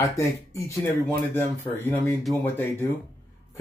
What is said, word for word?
I thank each and every one of them for, you know what I mean, doing what they do.